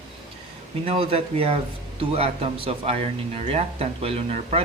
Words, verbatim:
We know that we have two atoms of iron in a reactant while on our product